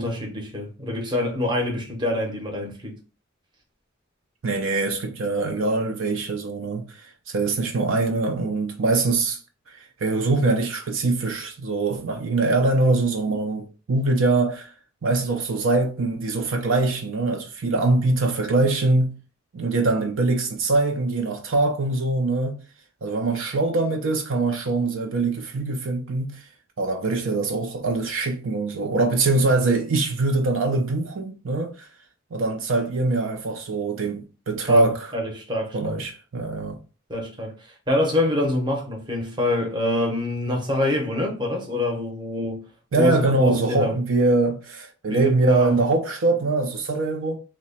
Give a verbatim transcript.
unterschiedliche? Oder gibt es nur eine bestimmte Airline, die immer dahin fliegt? Nee, nee, es gibt ja egal welche so, ne? Es ist ja nicht nur eine und meistens, wir suchen ja nicht spezifisch so nach irgendeiner Airline oder so, sondern man googelt ja meistens auch so Seiten, die so vergleichen, ne? Also viele Anbieter vergleichen und dir dann den billigsten zeigen, je nach Tag und so, ne? Also wenn man schlau damit ist, kann man schon sehr billige Flüge finden. Aber dann würde ich dir das auch alles schicken und so. Oder beziehungsweise ich würde dann alle buchen, ne? Und dann zahlt ihr mir einfach so den Betrag Ehrlich stark, von stark. euch. Ja, ja. Sehr stark. Ja, das werden wir dann so machen, auf jeden Fall. Ähm, nach Sarajevo, ne? War das? Oder wo, wo, Ja, wo ja, ist, genau. wo ist So, ihr Haupt- da? wir, wir leben ja in der Hauptstadt, ne? Also Sarajevo.